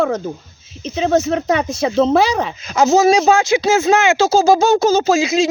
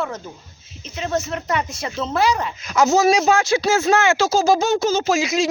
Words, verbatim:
городу. І треба звертатися до мера. А він не бачить, не знає, тільки бабу коло поліклініки.